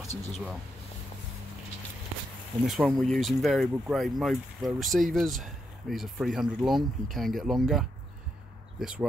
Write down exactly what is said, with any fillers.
buttons as well. On this one we're using variable grade MOBA receivers. These are three hundred long, you can get longer. This way